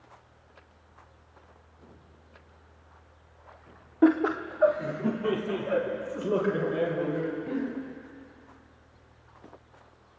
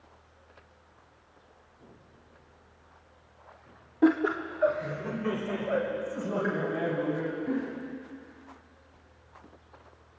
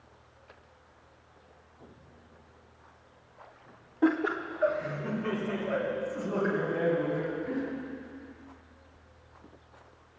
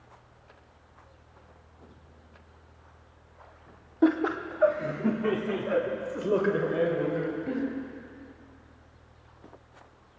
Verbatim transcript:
Just look at her angle, dude.